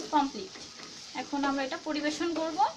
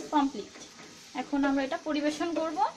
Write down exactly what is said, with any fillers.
Complete. এখন আমরা এটা পরিবেশন করব।